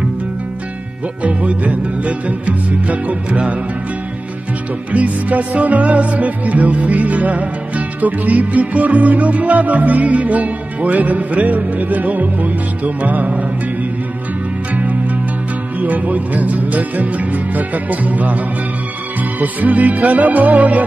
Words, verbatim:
Voiden letentifica cobrar, što bliska so nasmevki delfina, što kipi ko rujno mlado vino, po jedan vrel, jedan opoj što mani. I ovoj den letem ljuka kako plan, poslika na moja